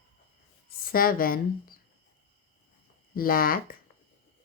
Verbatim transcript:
seven lakh